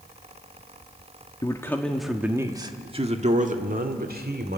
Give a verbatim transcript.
He would come in from beneath, through the door that none but he might